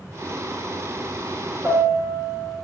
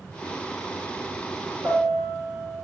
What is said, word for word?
(no speech)